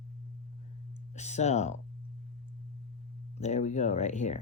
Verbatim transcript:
So, there we go right here.